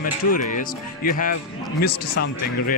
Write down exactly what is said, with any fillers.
a tourist, you have missed something really.